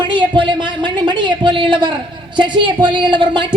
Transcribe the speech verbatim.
മണിയെ പോലെ മണിയെ പോലെയുള്ളവർ ശശിയെ പോലെയുള്ളവർ മാറ്റി